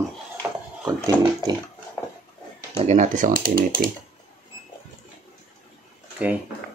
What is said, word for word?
continuity. Lagyan natin sa continuity. Okay.